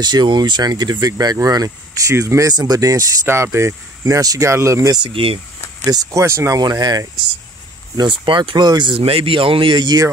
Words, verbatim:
Shit, when we was trying to get the Vic back running, she was missing, but then she stopped and now she got a little miss again. This question I want to ask. You know, spark plugs is maybe only a year